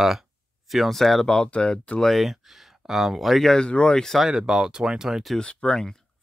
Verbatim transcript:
uh, feeling sad about the delay. Um, are you guys really excited about twenty twenty-two spring